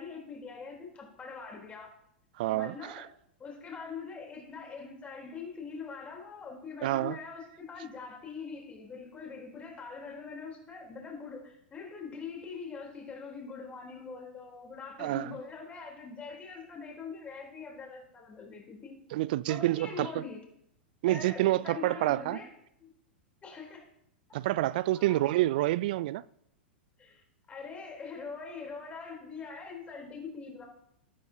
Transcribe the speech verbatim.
ही पीट दिया गया, थप्पड़ मार दिया। हाँ उसके बाद मुझे इतना इंसल्टिंग फील हुआ ना वो कि मतलब हाँ मैं उसके पास जाती ही नहीं थी बिल्कुल भी। पूरे साल भर में मैंने उससे मतलब गुड मैंने कोई ग्रीट ही नहीं किया उस टीचर को कि गुड मॉर्निंग बोल दो, गुड आफ्टरनून हाँ। बोल दो। मैं ऐसे जैसे ही उसको देखूंगी वैसे ही अपना रास्ता बदल देती थी। नहीं तो जिस दिन वो उसकी वो थप्पड़ थी नहीं जिस दिन वो थप्पड़ पड़ा था हमने थप्पड़ पड़ा था तो उस दिन रोए रोए भी होंगे ना। अरे रोई रोना भी आया, इंसल्टिंग फील हुआ।